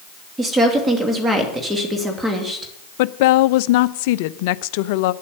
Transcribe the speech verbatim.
He strove to think it was right that she should be so punished. But Belle was not seated next to her lover.